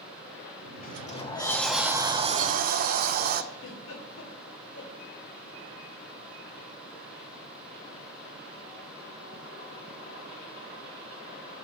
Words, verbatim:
(no speech)